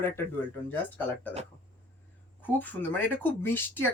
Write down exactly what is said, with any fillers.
একটা dual tone, just কালারটা দেখো খুব সুন্দর, মানে এটা খুব মিষ্টি